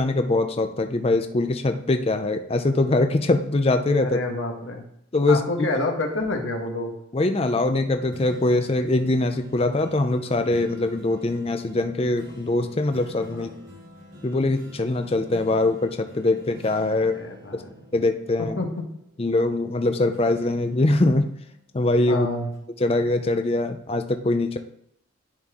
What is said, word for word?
जाने का बहुत शौक था कि भाई स्कूल की छत पे क्या है, ऐसे तो घर की छत तो जाते ही रहते अरे थे। बाप रे। तो वो आपको क्या स्कूल, अलाउ करते थे क्या वो लोग? वही ना, अलाउ नहीं करते थे कोई। ऐसे एक दिन ऐसे खुला था तो हम लोग सारे मतलब दो तीन ऐसे जन के दोस्त थे मतलब साथ में, फिर बोले कि चल ना चलते हैं बाहर ऊपर छत पे देखते हैं क्या है, अरे छत पे देखते हैं। भाई। लोग मतलब सरप्राइज लेंगे कि भाई ये हाँ। चढ़ा गया चढ़ गया, आज तक कोई नहीं चढ़ा।